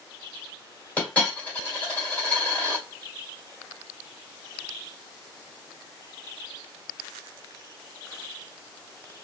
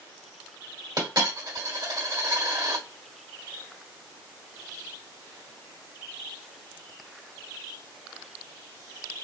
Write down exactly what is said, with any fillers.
(no speech)